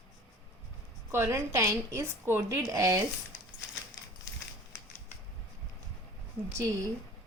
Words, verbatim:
Quarantine is coded as J